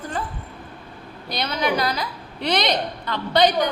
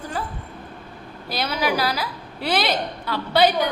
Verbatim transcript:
ఏమన్నాడు నాన్న? ఏ అబ్బాయి